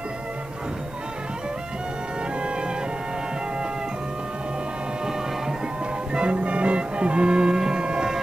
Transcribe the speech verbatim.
(no speech)